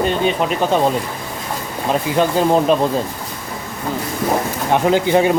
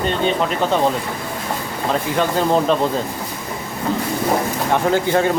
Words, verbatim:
নিয়ে সঠিক কথা বলেন, মানে কৃষকদের মনটা বোঝেন। আসলে কৃষকের